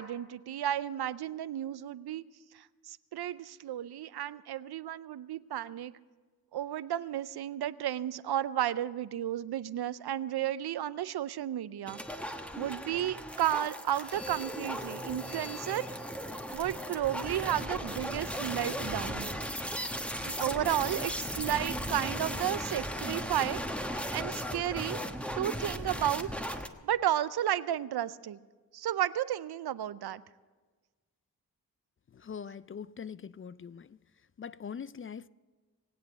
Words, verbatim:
identity, I imagine the news would be spread slowly and everyone would be panic over the missing the trends or viral videos business and rarely on the social media would be called out the completely. Influencer would probably have the biggest letdown. Overall, it's like kind of the sacrifice and scary to think about, but also like the interesting. So, what you thinking about that? Oh, I totally get what you mean. But honestly, I